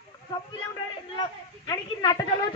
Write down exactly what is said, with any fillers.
सब पिला आणखी नाटक चालू